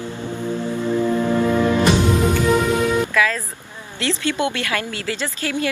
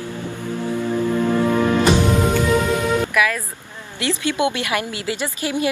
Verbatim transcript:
Guys, these people behind me, they just came here